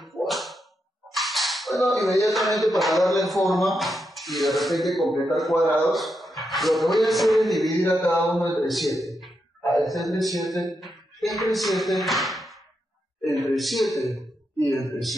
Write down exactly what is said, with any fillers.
Bueno, inmediatamente para darle forma y de repente completar cuadrados, lo que voy a hacer es dividir a cada uno entre siete. A este entre siete, entre siete, entre siete y entre siete.